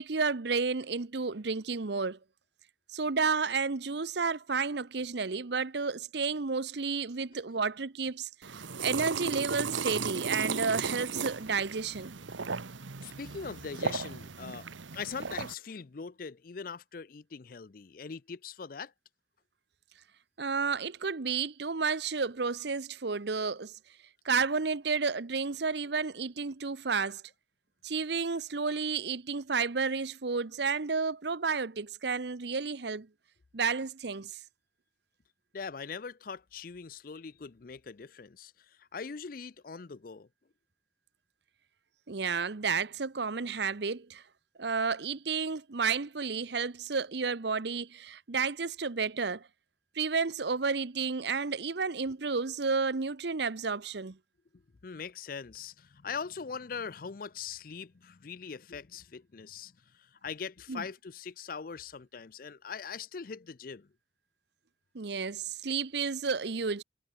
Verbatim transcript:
your brain into drinking more. Soda and juice are fine occasionally, but uh, staying mostly with water keeps energy levels steady and uh, helps digestion. Speaking of digestion, uh, I sometimes feel bloated even after eating healthy. Any tips for that? Uh, it could be too much uh, processed food, uh, s- carbonated uh, drinks, or even eating too fast. Chewing slowly, eating fiber rich foods, and uh, probiotics can really help balance things. Damn, I never thought chewing slowly could make a difference. I usually eat on the go. Yeah, that's a common habit. Uh, eating mindfully helps uh, your body digest better, prevents overeating, and even improves uh, nutrient absorption. Hmm, makes sense. I also wonder how much sleep really affects fitness. I get five to six hours sometimes, and I, I still hit the gym. Yes, sleep is uh, huge.